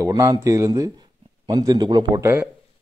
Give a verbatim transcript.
ஒன்றாம் தேதியிலேருந்து மந்த் எண்டுக்குள்ளே போட்ட